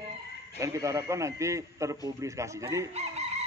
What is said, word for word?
dan kita harapkan nanti terpublikasi. Jadi